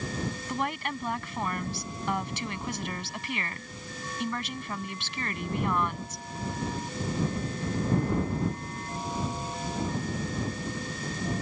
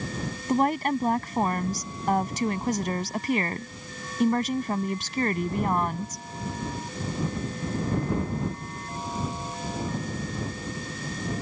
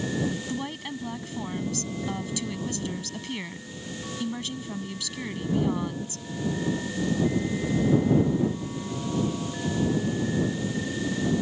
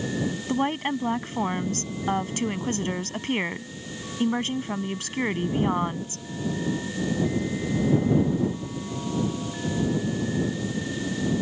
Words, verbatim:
The white and black forms of two inquisitors appeared, emerging from the obscurity beyond.